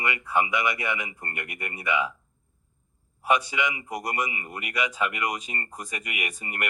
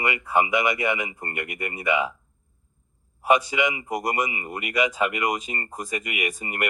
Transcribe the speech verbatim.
을 감당하게 하는 동력이 됩니다. 확실한 복음은 우리가 자비로우신 구세주 예수님의